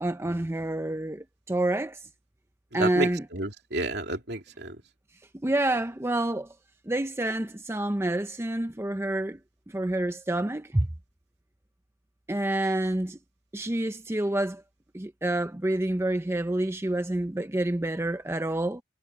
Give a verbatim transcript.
on, on her thorax. That makes And sense. Yeah, that makes sense. yeah, well, they sent some medicine for her for her stomach, and she still was uh, breathing very heavily. She wasn't b- getting better at all.